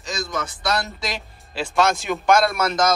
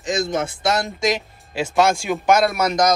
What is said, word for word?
es bastante espacio para el mandado.